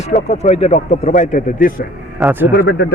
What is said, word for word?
লক্ষ ছয় যে রক্ত প্রবাহিত হতে দিচ্ছে।